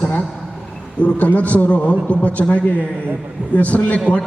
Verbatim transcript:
ಇವರು ಕಲರ್ಸ್ ಅವರು ತುಂಬಾ ಚೆನ್ನಾಗಿ ಹೆಸರಲ್ಲೇ ಕ್ವಾಟ್